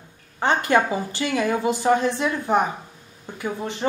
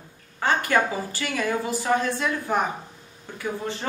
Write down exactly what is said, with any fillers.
Aqui a pontinha eu vou só reservar, porque eu vou jogar.